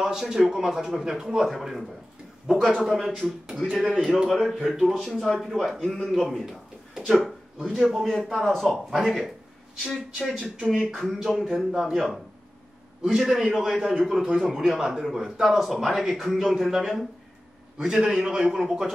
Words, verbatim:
실제 요건만 갖추면 그냥 통과가 돼버리는 거예요. 못 갖췄다면 주, 의제되는 인허가를 별도로 심사할 필요가 있는 겁니다. 즉 의제 범위에 따라서 만약에 실체 집중이 긍정된다면 의제되는 인허가에 대한 요건을 더 이상 논의하면 안 되는 거예요. 따라서 만약에 긍정된다면 의제되는 인허가 요건을 못 갖췄